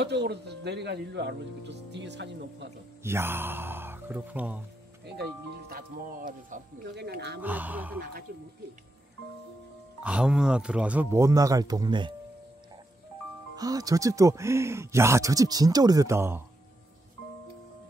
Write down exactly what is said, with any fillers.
저쪽으로 내려가 일로 안 오지. 저 뒤에 산이 높아서. 이야, 그렇구나. 그러니까 일로 다 도망가가지고 사는. 여기는 아무나 아... 들어와서 나가지 못해. 아무나 들어와서 못 나갈 동네. 아, 저 집도, 야, 저 집 진짜 오래됐다.